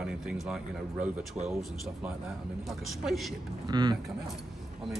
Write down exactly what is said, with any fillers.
running things like, you know, Rover twelves and stuff like that. I mean, it's like a spaceship mm. when that come out. I mean,